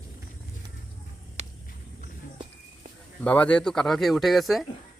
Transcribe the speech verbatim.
বাবা যেহেতু কাঁঠাল খেয়ে উঠে গেছে,